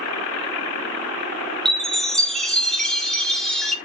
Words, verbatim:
(no speech)